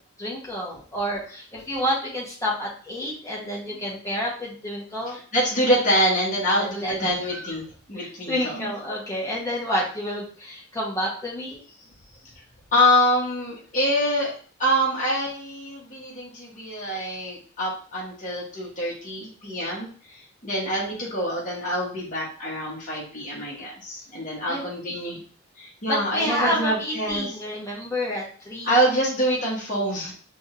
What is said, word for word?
Twinkle. Or if you want, we can stop at eight and then you can pair up with Twinkle. Let's do the ten and then I'll And do the then ten with tea with Twinkle. Twinkle. Okay. And then what? You will come back to me? Um, it, um, I'll be needing to be like up until two thirty p m. Then I'll need to go out and I'll be back around five p m I guess. And then I'll But continue. Yeah, but I we have have a a meeting, remember, at three. I'll just do it on phone.